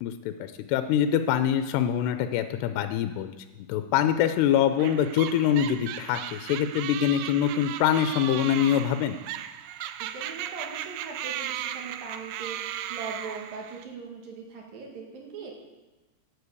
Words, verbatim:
বুঝতে পারছি। তো আপনি যেহেতু পানির সম্ভাবনাটাকে এতটা বাড়িয়ে বলছেন, তো পানিতে আসলে লবণ বা জটিল অণু যদি থাকে, সেক্ষেত্রে বিজ্ঞানী কি নতুন প্রাণের সম্ভাবনা নিয়েও ভাবেন? বিজ্ঞানীরা তো অবশ্যই ভাববে যদি সেখানে পানিতে লবণ বা জটিল অণু যদি থাকে দেখবেন কি